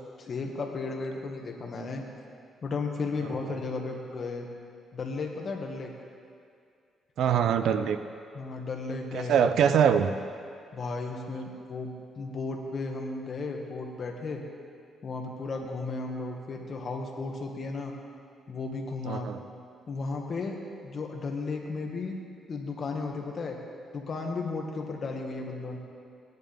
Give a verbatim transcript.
सेब का पेड़ वेड़ तो नहीं देखा मैंने, बट हम फिर भी बहुत सारी जगह पे गए। डल लेक, पता है डल लेक? हाँ हाँ हाँ, डल लेक। हाँ डल लेक कैसा है, गए। अब कैसा है वो? भाई उसमें वो बोट पे हम गए, बोट बैठे, वहाँ पे पूरा घूमे हम लोग, फिर जो हाउस बोट्स होती है ना वो भी हाँ घुमा। हाँ। वहाँ पे जो डल लेक में भी दुकानें होती है, पता है? दुकान भी बोट के ऊपर डाली हुई है बंदों ने।